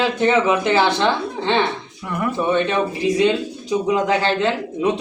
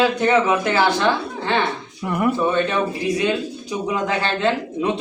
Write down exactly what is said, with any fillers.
থেকে ঘর থেকে আসা, হ্যাঁ, তো এটাও গ্রিজেল, চোখগুলো দেখাই দেন। নতুন